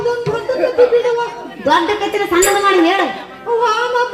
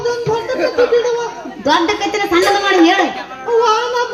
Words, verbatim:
ದೊಡ್ಡ ಕೈತನ ಸಣ್ಣದ ಮಾಡಿ ಹೇಳು.